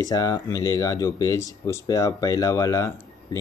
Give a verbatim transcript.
ऐसा मिलेगा जो पेज, उस पर आप पहला वाला